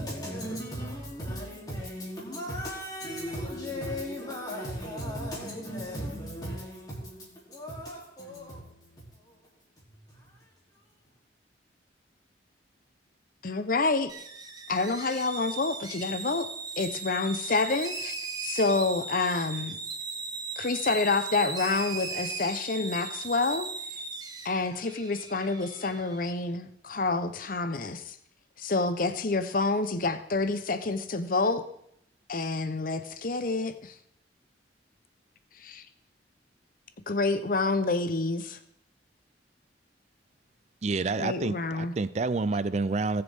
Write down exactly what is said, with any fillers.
All right. I don't know how y'all gonna vote, but you gotta vote. It's round seven. So um, Cree started off that round with Accession, Maxwell, and Tiffy responded with Summer Rain, Carl Thomas. So get to your phones. You got thirty seconds to vote, and let's get it. Great round, ladies. Yeah, that, I think round. I think that one might have been round